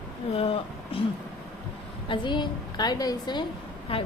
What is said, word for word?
আজি কাৰ্ড আহিছে